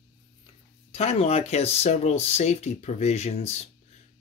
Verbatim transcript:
Time lock has several safety provisions